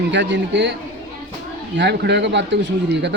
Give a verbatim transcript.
संख्या जिनके यहाँ पे खड़े होकर बातों को सूझ रही है।